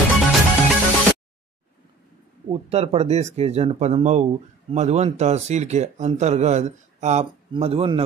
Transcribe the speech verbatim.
उत्तर प्रदेश के जनपद मऊ मधुबन तहसील के अंतर्गत आप मधुबन